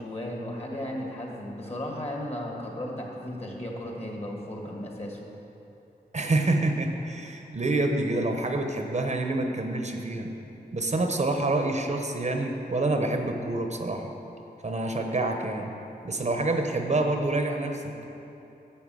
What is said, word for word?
جواه وحاجة يعني تحزن بصراحة. يعني أنا قررت أعتزل تشجيع كرة تاني بقى وفرجة من أساسه. ليه يا ابني كده؟ لو حاجة بتحبها يعني ليه ما تكملش فيها؟ بس أنا بصراحة رأيي الشخصي يعني، ولا أنا بحب الكورة بصراحة، فأنا هشجعك يعني. بس لو حاجة بتحبها برضو راجع نفسك.